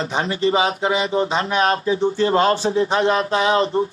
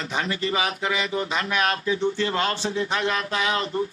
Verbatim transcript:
धन की बात करें तो धन आपके द्वितीय भाव से देखा जाता है और